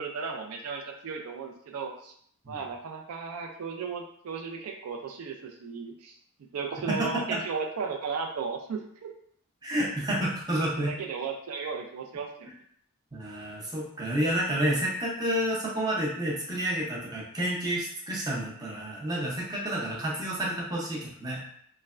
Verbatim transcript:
それからもうめちゃめちゃ強いと思うんですけど、まあなかなか教授も教授で結構年ですし、実力それの研究終わっちゃうのかなとなるほどね。だけで終わっちゃうような気もしますけどね。ああ、そっか。いや、なんかね、せっかくそこまでね、作り上げたとか、研究し尽くしたんだったら、なんかせっかくだから活用されてほしいけどね。